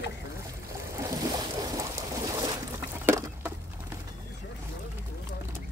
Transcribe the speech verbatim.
(no speech)